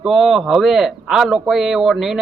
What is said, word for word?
તો હવે આ લોકોએ એવો નિર્ણય